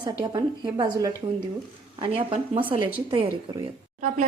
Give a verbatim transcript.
साठी आपण हे बाजूला ठेवून देऊ आणि आपण मसाल्याची तयारी करूयात।